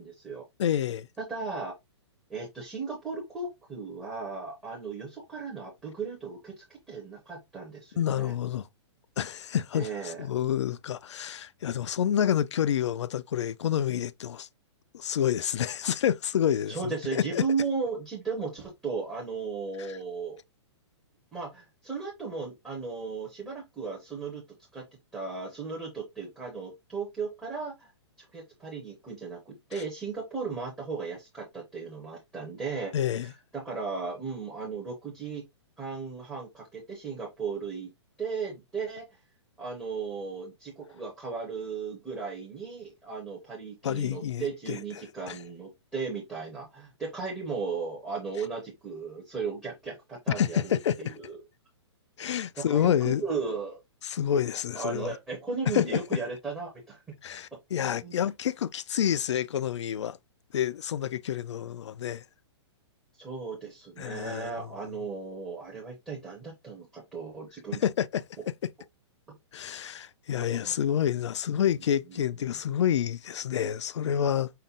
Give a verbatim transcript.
ですよ。ええ、ただ、えっと、シンガポール航空は、あの、よそからのアップグレードを受け付けてなかったんですよなるね。ほど。あええ、そうか。いや、でもその中の距離をまたこれエコノミーで言ってもすすごいですね。それはすごいですね。そうですね。自分も、じ、でもちょっと、あのーまあ、その後も、あのーしばらくはそのルート使ってた、そのルートっていうか、あの、東京から直接パリに行くんじゃなくて、シンガポール回った方が安かったっていうのもあったんで、ええ、だから、うん、あの、ろくじかんはんかけてシンガポール行って、で、あの、時刻が変わるぐらいに、あの、パリ行きパリに乗って12に行って、時間乗ってみたいな。で、帰りも、あの、同じく、それを逆逆パターンでやるっていう。だすごい、からよく、すごいですね、そあの、れは。エコノミーでよくやれたな、みたいな。いや、いや、結構きついですよ、エコノミーは。で、そんだけ距離乗るのはね。そうですね。あえの、あれは一体何だったのかと、自分でも。え、いやいや、すごいな、すごい経験っていうか、すごいですね。それは、